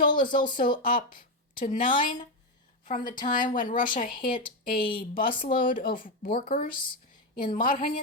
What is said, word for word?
Oil is also up to nine from the time when Russia hit a busload of workers in Marhanets.